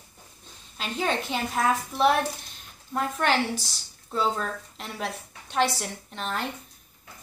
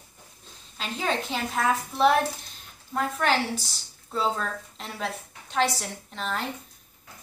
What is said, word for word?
And here at Camp Half-Blood, my friends Grover, Annabeth, Tyson, and I